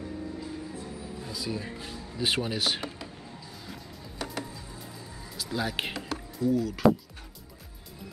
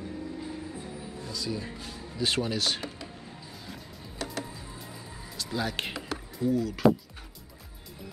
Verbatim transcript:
You see, this one is it's like wood.